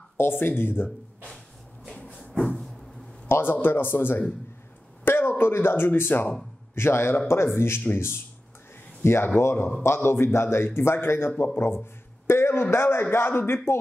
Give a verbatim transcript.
ofendida. Olha as alterações aí. Pela autoridade judicial, já era previsto isso. E agora, ó, a novidade aí que vai cair na tua prova. Pelo delegado de polícia.